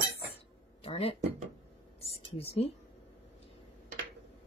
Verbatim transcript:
Darn it. Excuse me.